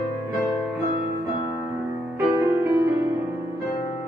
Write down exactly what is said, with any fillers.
(no speech)